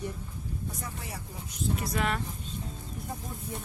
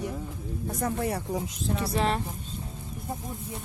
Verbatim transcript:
Hasan bayağı aklamış. Güzel. Bak orada